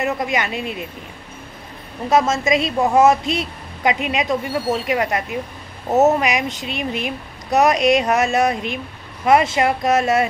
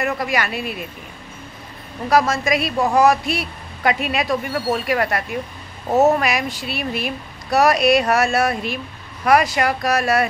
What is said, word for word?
कभी आने नहीं देती हैं। उनका मंत्र ही बहुत ही कठिन है, तो भी मैं बोल के बताती हूँ। ओम ऐम श्रीम ह्रीम क ए ह ल ह्रीम ह श क ल